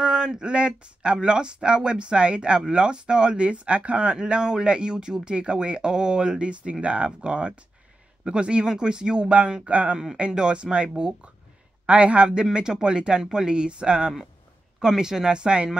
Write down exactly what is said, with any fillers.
can't let, I've lost our website, I've lost all this. I can't now let YouTube take away all this thing that I've got. Because even Chris Eubank um, endorsed my book. I have the Metropolitan Police um, Commissioner sign my